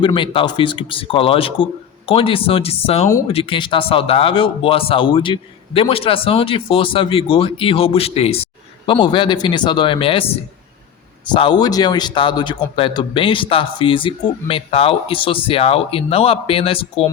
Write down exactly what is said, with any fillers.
mental, físico e psicológico, condição de são de quem está saudável, boa saúde, demonstração de força, vigor e robustez. Vamos ver a definição da O M S? Saúde é um estado de completo bem-estar físico, mental e social e não apenas como